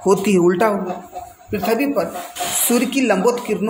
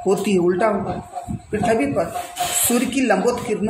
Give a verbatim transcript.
होती है, उल्टा होगा। पृथ्वी पर सूर्य की लंबवत किरणों